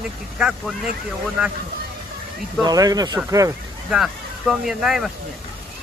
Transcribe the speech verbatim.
neki kako, neki ovo naše. I to, da legneš u krevet. Da, to mi je najvažnije.